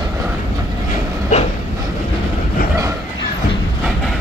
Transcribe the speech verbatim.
(no speech)